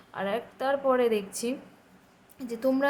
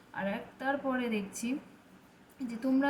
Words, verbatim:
আর একটার পরে দেখছি যে তোমরা